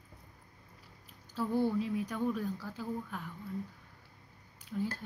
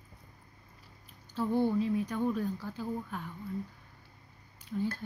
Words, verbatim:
เต้าหู้นี่มีเต้าหู้เหลืองกับเต้าหู้ขาวอันอันนี้